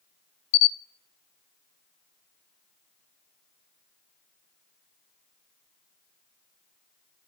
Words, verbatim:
(no speech)